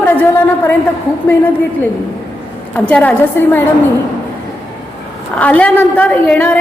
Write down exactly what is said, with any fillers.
प्रज्वलनापर्यंत खूप मेहनत घेतलेली. आमच्या राजश्री मॅडमनी आल्यानंतर येणाऱ्या